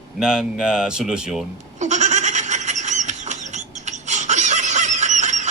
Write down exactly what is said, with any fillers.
ng uh, solusyon.